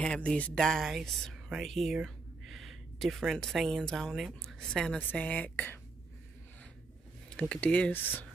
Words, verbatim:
have these dies right here, different sayings on it. Santa sack. Look at this.